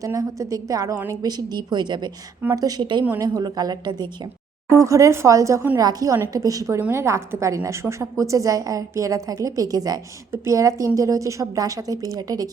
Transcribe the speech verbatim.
না হতে দেখবে আরও অনেক বেশি ডিপ হয়ে যাবে। আমার তো সেটাই মনে হলো কালারটা দেখে। ঠাকুর ঘরের ফল যখন রাখি অনেকটা বেশি পরিমাণে রাখতে পারি না, শসা পচে যায় আর পেয়ারা থাকলে পেকে যায়। তো পেয়ারা তিনটে রয়েছে, সব ডাঁসাতে পেয়ারাটা রেখে